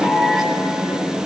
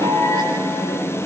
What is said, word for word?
(no speech)